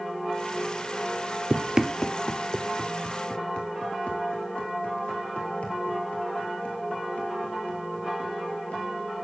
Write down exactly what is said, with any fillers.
(no speech)